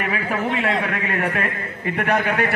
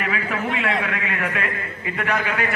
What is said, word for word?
event समूह भी live करने के लिए जाते हैं, इंतजार करते